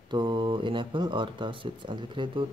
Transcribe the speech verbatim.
तो इनेबल और the switch, लिख रहे तो